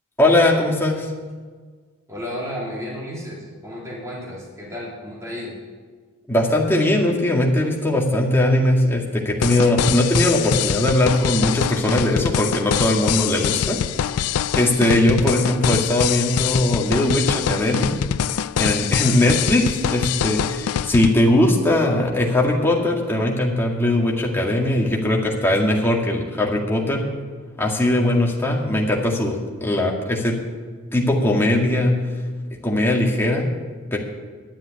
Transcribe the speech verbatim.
Hola, ¿cómo estás? Hola, hola, muy bien Ulises, ¿cómo te encuentras? ¿Qué tal? ¿Cómo te ha ido? Bastante bien, últimamente he visto bastante animes, este, que he tenido, no he tenido la oportunidad de hablar con muchas personas de eso porque no todo el mundo le gusta. Este, yo por ejemplo he estado viendo Little Witch Academy en, en Netflix. Este, si te gusta eh, Harry Potter, te va a encantar Little Witch Academy y que creo que hasta es mejor que el Harry Potter. Así de bueno está. Me encanta su, la, ese tipo comedia, comedia ligera.